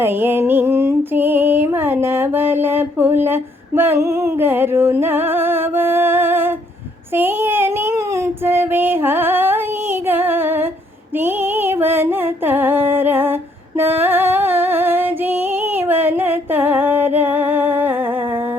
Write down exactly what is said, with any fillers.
పయనించే మనవలపుల బంగారు నావ శయనించవే హాయిగా జీవన తార నా జీవన తార.